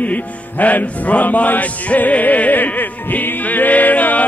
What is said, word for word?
and from my sin he did